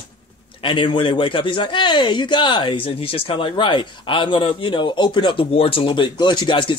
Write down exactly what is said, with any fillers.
And then when they wake up, he's like, hey, you guys. And he's just kind of like, right, I'm going to, you know, open up the wards a little bit, let you guys get